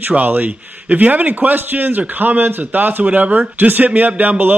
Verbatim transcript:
trolley. If you have any questions or comments or thoughts or whatever, just hit me up down below.